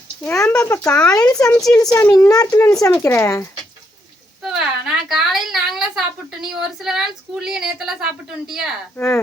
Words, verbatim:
ஏன்பா இப்போ காலையில் சமைச்சில சாமி இந்நேரத்தில் சமைக்கிற? இப்போ நான் காலையில் நாங்களாம் சாப்பிட்டோம். நீ ஒரு சில நாள் ஸ்கூல்லேயே நேற்றுலாம் சாப்பிட்டு வந்துட்டியா?